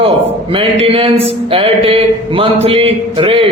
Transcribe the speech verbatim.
of maintenance at a monthly rate.